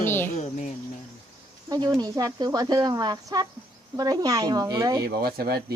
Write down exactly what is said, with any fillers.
นี่เออแม่นแม่นมาอยู่นี่ชัดคือพอเทืองว่าชัดบ่ได้ใหญ่หมองเลยบอกว่าสวัสดี